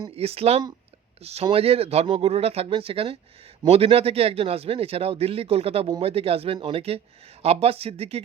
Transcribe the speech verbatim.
ইসলাম সমাজের ধর্মগুরুরা থাকবেন সেখানে। মদিনা থেকে একজন আসবেন, এছাড়াও দিল্লি, কলকাতা, মুম্বাই থেকে আসবেন অনেকে। আব্বাস সিদ্দিকী